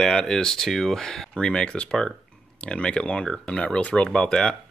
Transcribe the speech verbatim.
that is to remake this part and make it longer. I'm not real thrilled about that.